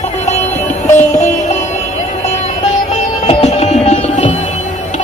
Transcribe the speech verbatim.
(no speech)